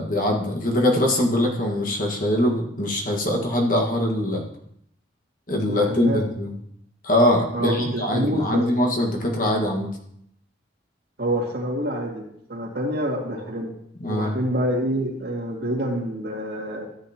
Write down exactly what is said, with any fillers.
بيعدي في دكاترة أصلا بيقول لك هم مش هيشيلوا، مش هيسقطوا حد على حوار الاتندنت. اه بيعدي عادي، معدي معظم الدكاترة عادي عامة. هو في سنة أولى عادي، سنة تانية لأ بيحترموا. اه. وبعدين بقى إيه، آه، بعيدا